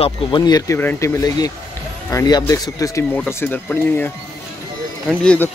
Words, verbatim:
आपको one year की warranty मिलेगी। एंड ये आप देख सकते हो इसकी मोटर्स इधर पड़ी हुई हैं। एंड ये इधर